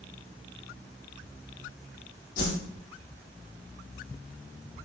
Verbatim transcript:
(no speech)